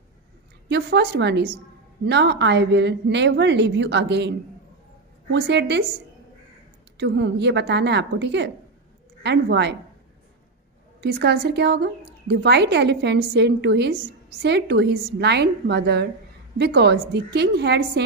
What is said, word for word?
Your first one is, now I will never leave you again. Who said this? To whom? ये बताना है आपको, ठीक है? And why? तो इसका आंसर क्या होगा? The white elephant said to his said to his blind mother, because the king had sent